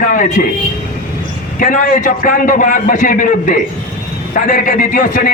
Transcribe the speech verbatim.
হয়েছে কেন এই চক্রান্ত বরাকবাসীর বিরুদ্ধে তাদেরকে দ্বিতীয় শ্রেণী